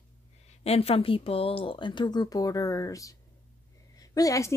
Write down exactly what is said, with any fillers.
and from people and through group orders. Really, I just need